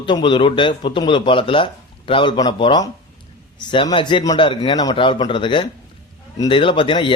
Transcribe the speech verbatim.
புத்தம்புது ரூட்டு புத்தம்புது பாலத்தில் டிராவல் பண்ண போகிறோம். செம்ம எக்ஸைட்மெண்ட்டாக இருக்குங்க நம்ம டிராவல் பண்ணுறதுக்கு. இந்த இதில் பார்த்தீங்கன்னா